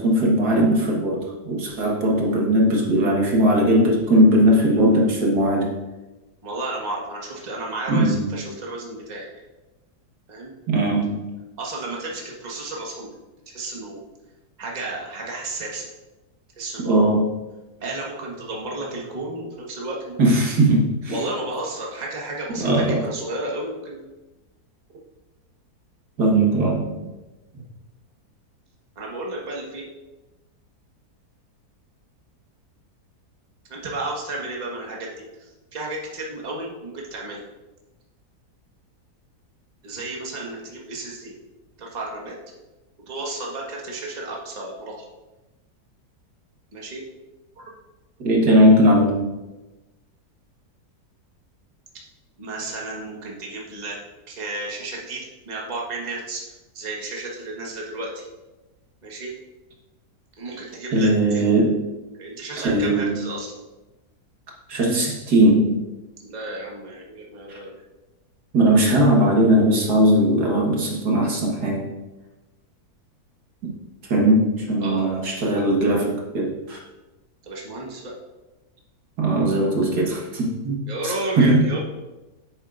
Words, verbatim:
تكون في المعالج مش في البوردة، وساعات برضه البرنات بس- يعني في معالجات بتكون البرنات في البوردة مش في المعالج. والله انا ما اعرف، انا شفت، انا معايا رايزن فشفت الرايزن بتاعي، فاهم. اه. اصلا لما تمسك البروسيسور اصلا بتحس انه حاجه حاجه حساسه، تحس انه اه. آلة ممكن تدمر لك الكون، وفي نفس الوقت ممكن، والله ما بهزر، حاجه حاجه بسيطه كده اه. صغيره قوي ممكن. فاهمك اه. انا بقول لك بقى اللي فيه. انت بقى عاوز تعمل ايه بقى من الحاجات دي؟ في حاجات كتير قوي ممكن تعملها، زي مثلا انك تجيب اس اس دي، ترفع الرامات، وتوصل بقى كارت الشاشه لاقصى مراحل. ماشي. ايه تاني ممكن اعمله؟ مثلا ممكن تجيب لك آه، شاشه جديده مية واربعة واربعين هرتز زي الشاشات اللي نازله دلوقتي. ماشي. ممكن تجيب لك، إيه. انت شاشتك كام خلي هرتز اصلا؟ شاشة ستين. لا يا عم هجيب لك مية واربعين. ما انا مش هلعب عليه، انا بس عاوز الالعاب بس تكون احسن حاجة. فاهمني عشان اه اشتغل جرافيك كده. طب يا باشمهندس بقى. اه زي ما تقول كده. يا راجل يا